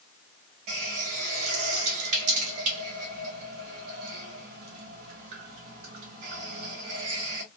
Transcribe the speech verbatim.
(no speech)